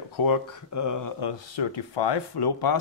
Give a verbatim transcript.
Korg uh, uh, thirty-five low pass.